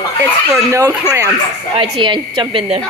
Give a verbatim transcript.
It's for no cramps. Alright, Gian, jump in there.